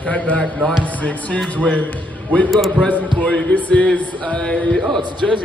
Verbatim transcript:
Came back nine six, huge win. We've got a present for you. This is a, oh, it's a jersey.